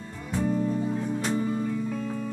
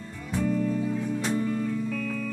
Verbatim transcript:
(no speech)